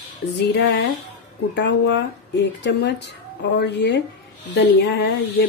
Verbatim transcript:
जीरा है कुटा हुआ एक चम्मच, और ये धनिया है, ये